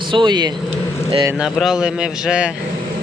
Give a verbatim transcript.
Сої набрали ми вже